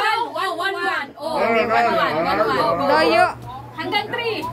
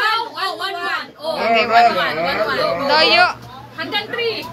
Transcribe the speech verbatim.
Oh, oh, one one. Oh, okay, one one, one one. Do you? Hanggang three.